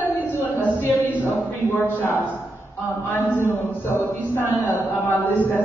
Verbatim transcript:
We're doing a series of free workshops um, on Zoom. So if you sign up, um, our list